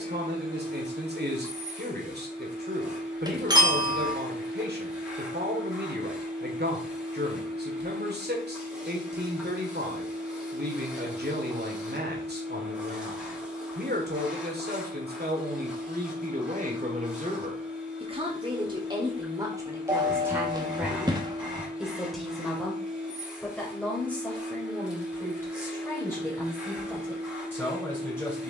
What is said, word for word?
comment in this instance is curious, if true, but he records without modification the fall of a meteorite at Gotha, Germany, September sixth, eighteen thirty-five, leaving a jelly-like mass on the ground. We are told that this substance fell only three feet away from an observer. You can't really do anything much when it goes tangling around, he said to his mother. But that long-suffering woman proved strangely unsympathetic. So, as to just